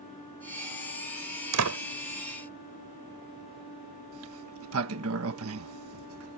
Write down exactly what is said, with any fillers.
Pocket door opening.